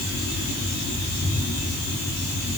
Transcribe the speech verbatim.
(no speech)